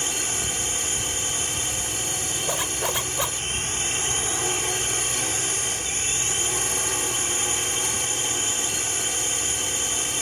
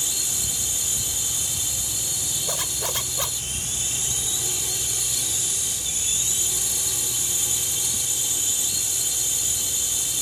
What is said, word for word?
(no speech)